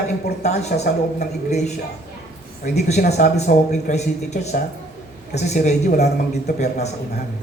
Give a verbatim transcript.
importansya sa loob ng iglesia. O, hindi ko sinasabi sa Hope in Christ City Church, ha? Kasi si Reggie wala namang ginto pero nasa unahan.